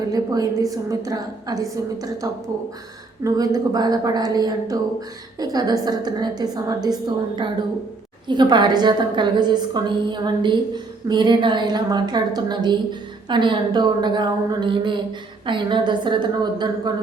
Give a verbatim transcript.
వెళ్ళిపోయింది సుమిత్ర, అది సుమిత్ర తప్పు, నువ్వెందుకు బాధపడాలి అంటూ ఇక దశరథునైతే సమర్థిస్తూ ఉంటాడు. ఇక పారిజాతం కలుగజేసుకొని, ఏమండి మీరేనా ఇలా మాట్లాడుతున్నది అని అంటూ ఉండగా, అవును నేనే, అయినా దశరథను వద్దనుకొని